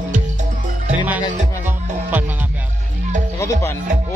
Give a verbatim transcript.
Terima kasih Pak Tuban, Mang Api-api. Pak Tuban.